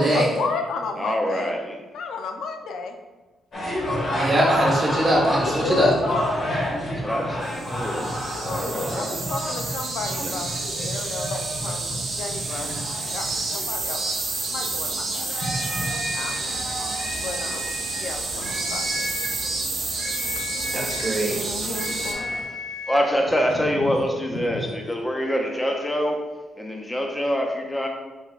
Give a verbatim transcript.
Hey. All right. Not on a Monday. Yeah, I had to switch it up. I had to switch it up. That's great. Well, I, t- I, t- I tell you what, let's do this, because we're going to go to JoJo, and then JoJo, after you're done,